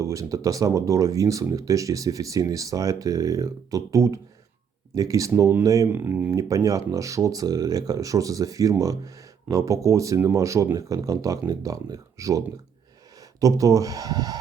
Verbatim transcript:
Та, та сама Дора Вінс, у них теж є офіційний сайт, то тут якийсь ноунейм, непонятно, що це, яка, що це за фірма, на упаковці немає жодних контактних даних, жодних. Тобто